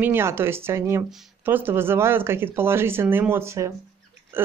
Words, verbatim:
меня, то есть они просто вызывают какие-то положительные эмоции.